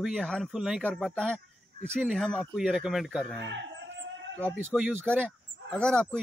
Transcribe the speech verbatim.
भी ये हार्मफुल नहीं कर पाता है, इसीलिए हम आपको ये रेकमेंड कर रहे हैं। तो आप इसको यूज़ करें। अगर आपको